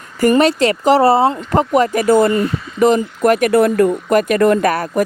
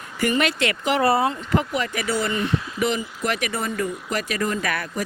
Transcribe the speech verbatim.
ถึงไม่เจ็บก็ร้องเพราะกลัวจะโดนโดนกลัวจะโดนดุกลัวจะโดนด่ากลัว